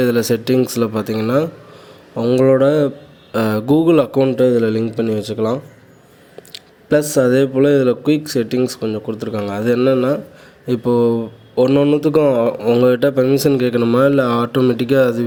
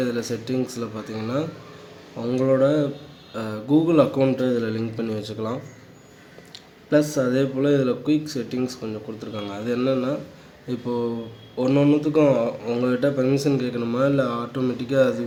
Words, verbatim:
இதில் செட்டிங்ஸில் பார்த்தீங்கன்னா உங்களோட கூகுள் அக்கௌண்ட்டை இதில் லிங்க் பண்ணி வச்சுக்கலாம். ப்ளஸ் அதே போல் இதில் குயிக் செட்டிங்ஸ் கொஞ்சம் கொடுத்துருக்காங்க. அது என்னென்னா இப்போது ஒன்று ஒன்றுத்துக்கும் உங்கள்கிட்ட பெர்மிஷன் கேட்கணுமா இல்லை ஆட்டோமேட்டிக்காக அது